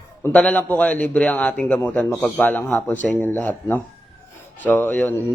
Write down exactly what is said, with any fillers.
Punta na lang po kayo, libre ang ating gamutan. Mapagpalang hapon sa inyong lahat, no? So, yun.